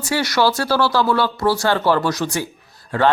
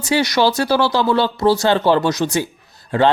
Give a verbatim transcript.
সচেতনতামূলক প্রচার কর্মসূচি।